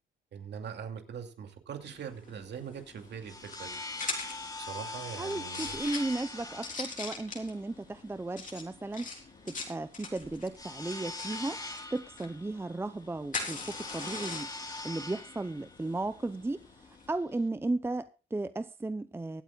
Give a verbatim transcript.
ان انا اعمل كده، بس ما فكرتش فيها قبل كده، ازاي ما جاتش في بالي الفكره دي بصراحه حاول تشوف يعني. ايه اللي يناسبك اكتر، سواء كان ان انت تحضر ورشة مثلا تبقى في تدريبات فعلية فيها تكسر بيها الرهبة والخوف الطبيعي اللي بيحصل في المواقف دي، او ان انت تقسم